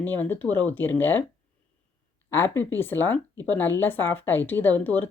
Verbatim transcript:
தண்ணியை வந்து தூர ஊற்றிடுங்க. ஆப்பிள் பீஸ்லாம் இப்போ நல்லா சாஃப்ட் ஆகிட்டு இதை வந்து ஒரு